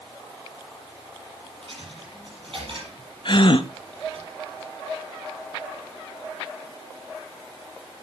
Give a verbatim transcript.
(no speech)